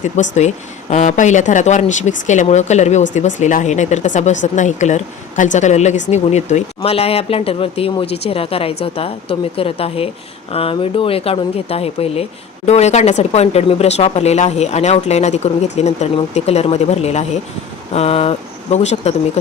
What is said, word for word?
व्यवस्थित बसतोय. पहिल्या थरात वार्निश मिक्स केल्यामुळे कलर व्यवस्थित बसलेला आहे, नाहीतर तसा बसत नाही कलर. खालचा कलर लगेच निघून येतोय. मला ह्या प्लांटरवरती इमोजी चेहरा करायचा होता, तो मी करत आहे. मी डोळे काढून घेत आहे. पहिले डोळे काढण्यासाठी पॉइंटेड मी ब्रश वापरलेला आहे आणि आउटलाईन आधी करून घेतली, नंतर मग ते कलरमध्ये भरलेला आहे. बघू शकता तुम्ही.